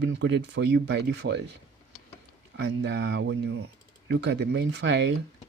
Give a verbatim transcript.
been created for you by default. And uh, when you look at the main file,